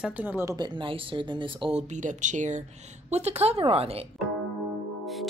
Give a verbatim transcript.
Something a little bit nicer than this old beat up chair with the cover on it.